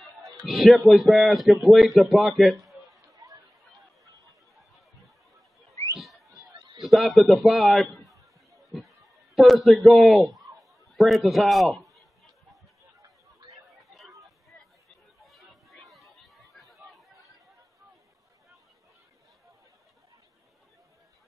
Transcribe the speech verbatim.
Shipley's pass complete to Puckett. Stopped at the five. First and goal, Francis Howell.